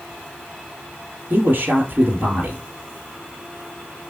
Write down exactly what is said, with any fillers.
He was shot through the body.